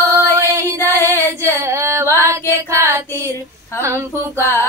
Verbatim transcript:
यही दहेजवा के खातिर हम फुका